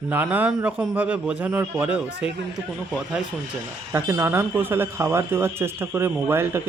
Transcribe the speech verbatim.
নানান রকমভাবে বোঝানোর পরেও সে কিন্তু কোনো কথাই শুনছে না। তাকে নানান কৌশলে খাবার দেওয়ার চেষ্টা করে মোবাইলটাকে